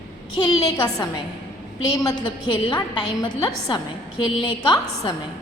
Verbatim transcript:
खेलने का समय, प्ले मतलब खेलना, टाइम मतलब समय, खेलने का समय।